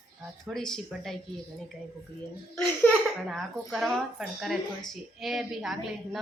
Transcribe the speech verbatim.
हाँ थोड़ी सी पढ़ाई की है घनी कहीं को भी है पर आको करो पर करे थोड़ी सी ए भी आगले न